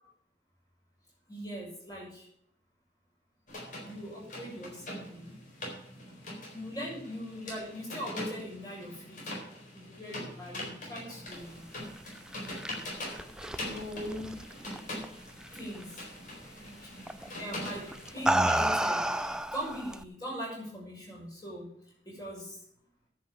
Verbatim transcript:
Yes, like you upgrade yourself. You learn you like you stay updated in that your field. You prepare your mind, you try to know things. Yeah, like being updated. Don't be don't lack information. So because